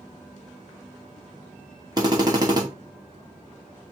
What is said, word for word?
(no speech)